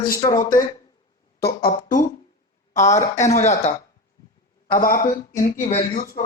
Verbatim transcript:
Register होते तो up to are N हो जाता। अब आप इनकी वैल्यूज को